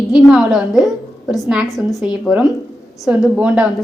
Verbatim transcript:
இட்லி மாவில் வந்து ஒரு ஸ்நாக்ஸ் வந்து செய்ய போகிறோம். ஸோ வந்து போண்டா வந்து